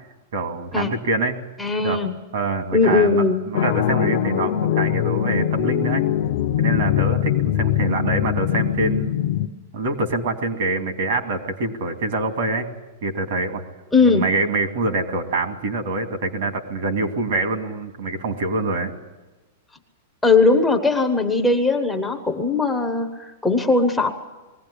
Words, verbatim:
kiểu làm thực kiến ấy. Được. Ờ, với Ừ, cả ừ, ừ. với cả tớ xem review thì nó có cái yếu tố về tâm linh nữa ấy. Thế nên là tớ thích xem cái thể loại đấy, mà tớ xem trên lúc tớ xem qua trên cái mấy cái app, là cái phim kiểu trên Zalo Play ấy, thì tớ thấy uầy, Ừ. mấy cái mấy cái khung giờ đẹp kiểu tám chín giờ tối ấy, tớ thấy người ta đặt gần như full vé luôn, mấy cái phòng chiếu luôn rồi ấy. Ừ đúng rồi, cái hôm mà Nhi đi á, là nó cũng ờ, cũng full phòng.